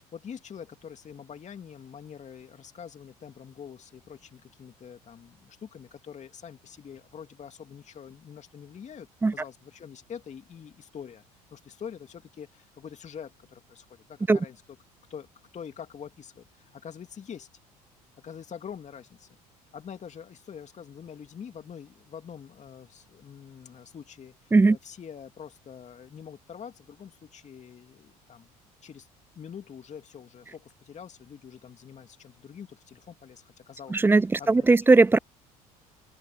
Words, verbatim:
Вот есть человек, который своим обаянием, манерой рассказывания, тембром голоса и прочими какими-то там штуками, которые сами по себе вроде бы особо ничего ни на что не влияют, Мгм. казалось бы, причем есть это и, и история. Потому что история — это все-таки какой-то сюжет, который происходит. Да, Да. какая разница, кто, кто, кто и как его описывает. Оказывается, есть. Оказывается, огромная разница. Одна и та же история рассказана двумя людьми. В, одной, в одном э, с- м, случае э, Мгм. все просто не могут оторваться, в другом случае там через минуту уже все, уже фокус потерялся, люди уже там занимаются чем-то другим, кто-то в телефон полез, хотя казалось Слушай, ну бы это одно и пресловутая то же. история про